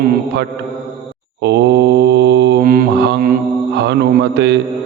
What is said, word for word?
फट्। ओम हं हनुमते